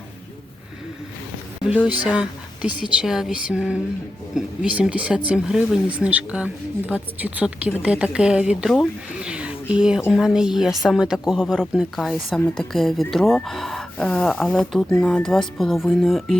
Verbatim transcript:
Дивлюся, тисяча вісімдесят сім гривень, знижка двадцять відсотків, де таке відро. І у мене є саме такого виробника і саме таке відро, але тут на два з половиною